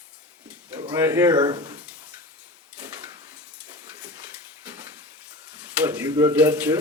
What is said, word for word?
But right here. What, you got that too?